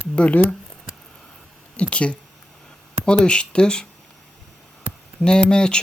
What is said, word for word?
bölü iki. O da eşittir. N M